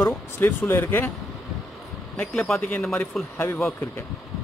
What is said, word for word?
வரும். ஸ்லீவ்ஸ் உள்ள இருக்கு. நெக்ல பாத்தீங்க இந்த மாதிரி ஃபுல் ஹெவி வர்க் இருக்கு.